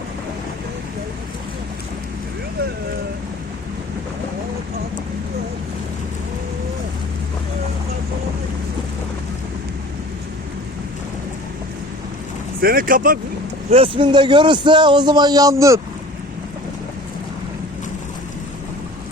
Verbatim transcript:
Seni kapak resminde görürse o zaman yandın.